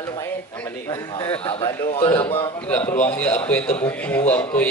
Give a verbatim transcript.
Lumayan. Ang mali. Ah, balo, alam mo. Tidak peluangnya apa yang terbuku, apa